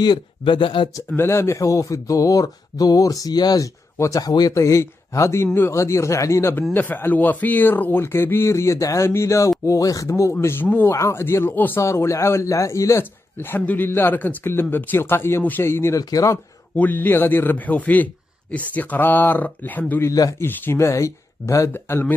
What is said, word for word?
بدأت ملامحه في الظهور، ظهور سياج وتحويطه. غادي غادي يرجع علينا بالنفع الوفير والكبير. يد عامله ويخدموا مجموعه ديال الاسر والعائلات. الحمد لله راه كنتكلم بتلقائيه مشاهدينا الكرام، واللي غادي نربحوا فيه استقرار الحمد لله اجتماعي بهذا المنطقه.